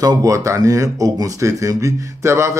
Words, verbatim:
Tọ́gù Ọ̀tà ní Ogun State ń bí. Tẹ́ bá fẹ́